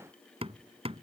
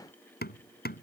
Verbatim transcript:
(no speech)